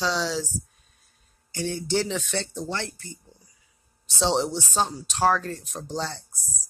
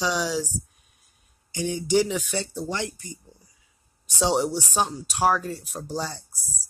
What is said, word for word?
because, and it didn't affect the white people. So it was something targeted for blacks.